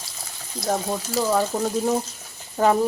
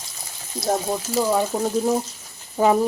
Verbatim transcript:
যা ঘটলো আর কোনো দিনও রান্না